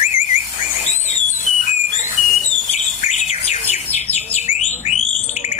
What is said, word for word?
(no speech)